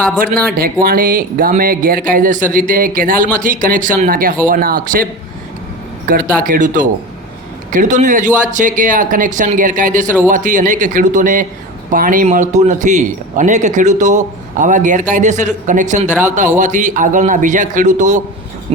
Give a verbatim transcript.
આભરના ઢેકવાણી ગામે ગેરકાયદેસર રીતે કેનાલમાંથી કનેક્શન નાખ્યા હોવાના આક્ષેપ કરતા ખેડૂતો ખેડૂતોની રજૂઆત છે કે આ કનેક્શન ગેરકાયદેસર હોવાથી અનેક ખેડૂતોને પાણી મળતું નથી. અનેક ખેડૂતો આવા ગેરકાયદેસર કનેક્શન ધરાવતા હોવાથી આગળના બીજા ખેડૂતો